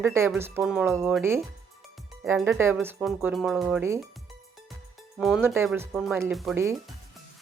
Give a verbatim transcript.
രണ്ട് table spoon മുളക് പൊടി, രണ്ട് ടേബിൾ സ്പൂൺ കുരുമുളക് പൊടി, മൂന്ന് ടേബിൾ സ്പൂൺ മല്ലിപ്പൊടി,